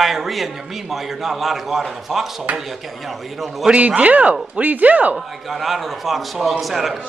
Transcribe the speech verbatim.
Diarrhea in your meanwhile, you're not allowed to go out of the foxhole. You can't, you know, you don't know what's What do you around. do? What do you do? I got out of the foxhole and said,